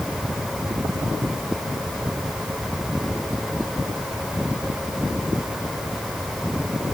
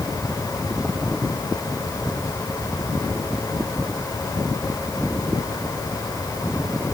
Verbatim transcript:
(no speech)